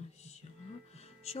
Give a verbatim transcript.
Aşağı. Şu